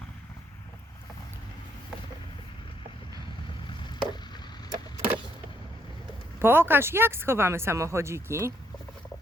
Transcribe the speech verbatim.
Pokaż, jak schowamy samochodziki.